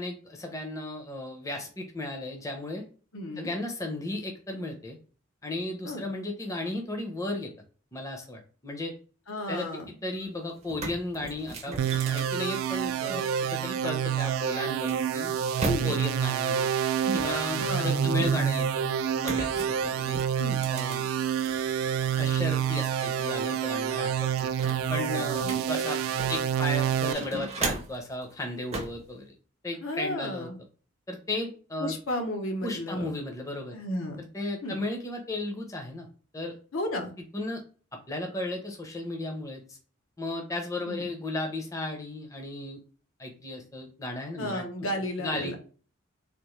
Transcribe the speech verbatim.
अनेक सगळ्यांना अ, व्यासपीठ मिळालंय, ज्यामुळे हं. सगळ्यांना संधी एकतर मिळते आणि दुसरं हं. म्हणजे ती गाणीही थोडी वर येतात, मला असं वाटतं. म्हणजे आपल्याला हां. कितीतरी बघा कोरियन गाणी आता माहिती नाहीयेत, पण अ, कुठेतरी कळतं त्या बोलांवरून, की ही कोरियन गाणी आहेत किंवा काही तमिळ गाणी आहेत, मल्याळची असतील, हं. अ, अशर्फी असतील ती गाण्याची गाणी आहेत. पण अ, तो असा एक पाय लंगडवत चालतो, असा खांदे उडवत वगैरे. ते एक ट्रेंड आलं हां. होतं. तर ते अ, पुष्पा पुष्पा मूव्हीमधलं. मूव्हीमधलं बरोबर. तर हं, ते हं. तमिळ किंवा तेलुगूच आहे ना. तर हो ना. तिथून आपल्याला कळलंय ते सोशल मीडियामुळेच. मग त्याचबरोबर हे हं. गुलाबी साडी आणि काहीतरी असं गाणं आहे ना हां, मराठी गाली लाल. गाली.